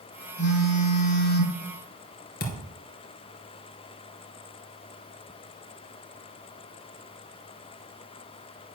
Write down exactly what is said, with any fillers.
(no speech)